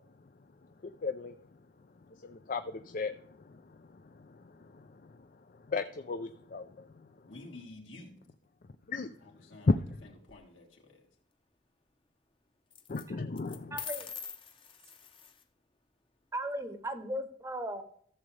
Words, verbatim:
Click that link. It's in the top of the chat. Back to what we can talk about. We need you. You. Focus on with the finger pointed at your ass. Ali, Ali, I just uh.